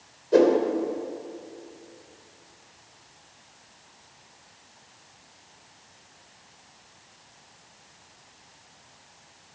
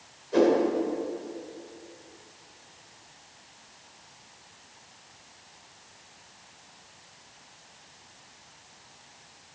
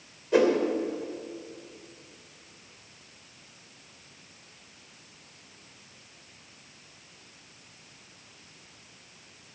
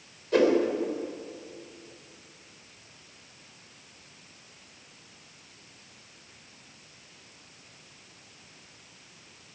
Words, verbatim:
(no speech)